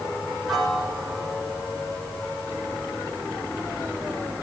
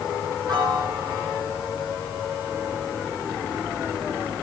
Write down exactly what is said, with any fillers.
(no speech)